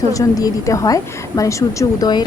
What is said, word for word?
বিসর্জন দিয়ে দিতে হয়, মানে সূর্য উদয়ের